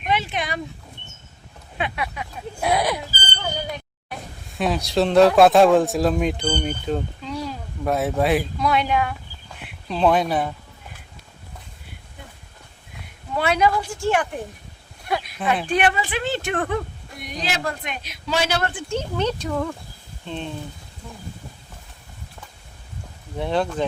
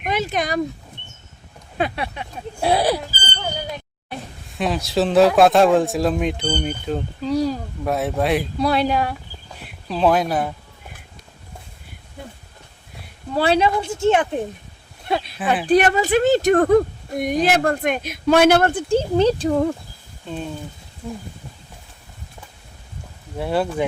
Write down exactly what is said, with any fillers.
Welcome. সুন্দর কথা বলছিল, মিঠু মিঠু, বাই বাই। ময়না ময়না ময়না বলছে টিয়াতে, টিয়া বলছে মিঠু, ইয়ে বলছে ময়না বলছে মিঠু। যাই হোক।